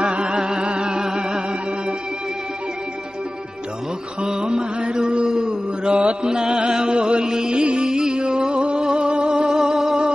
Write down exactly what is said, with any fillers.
দশম আৰু ৰত্নাৱলী